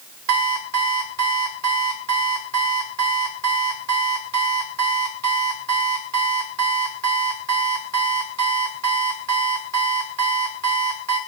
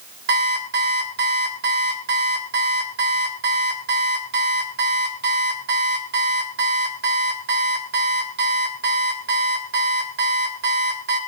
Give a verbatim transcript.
(no speech)